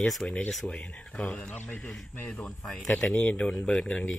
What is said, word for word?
นี่สวยเนี่ยจะสวยนะก็ไม่ไม่โดนไฟแต่แต่นี่โดนเบิร์นกำลังดี